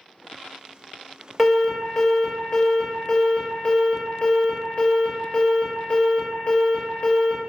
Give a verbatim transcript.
(no speech)